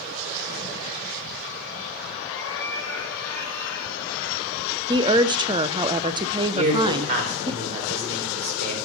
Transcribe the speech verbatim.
He urged her, however, to pay her fine.